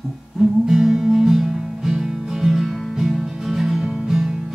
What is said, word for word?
Mm-hmm.